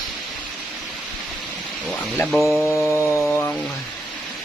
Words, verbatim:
O, ang labong.